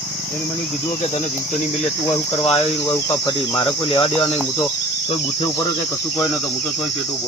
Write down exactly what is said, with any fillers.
એને મને કીધું કે તને જીવતો નહીં મિલે, તું એવું કરવા આવ્યો એવું કા ફરી, મારે કોઈ લેવા દેવા નહીં. હું તો કોઈ બુથે ઉપર કે કશું કોઈ નતો, હું તો તોય પેટું